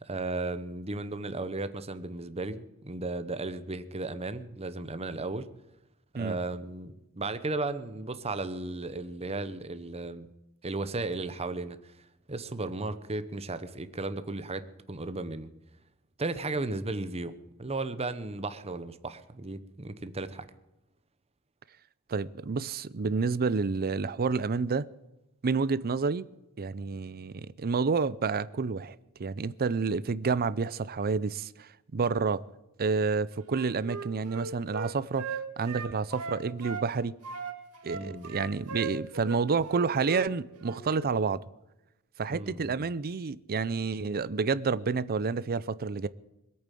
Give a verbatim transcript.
آم، دي من ضمن الأولويات مثلا بالنسبة لي. ده ده ألف ب كده، أمان، لازم الأمان الأول. امم. آم، بعد كده بقى نبص على ال- اللي هي ال- ال- الوسائل اللي حوالينا، السوبر ماركت، مش عارف ايه الكلام ده، كل حاجات تكون قريبة مني. تالت حاجة بالنسبة لي الفيو، اللي هو بقى إن بحر ولا مش بحر، دي يمكن تالت حاجة. طيب بص، بالنسبة لل- لحوار الأمان ده، من وجهة نظري يعني الموضوع بقى كل واحد. يعني انت ال- في الجامعة بيحصل حوادث، بره، آه، في كل الأماكن. يعني مثلا العصافرة، عندك العصافرة قبلي وبحري، آه، مم. يعني بي- فالموضوع كله حاليا مختلط على بعضه. فحتة مم. الأمان دي يعني بجد ربنا يتولانا فيها الفترة اللي جاية.